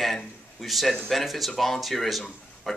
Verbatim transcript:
And we've said the benefits of volunteerism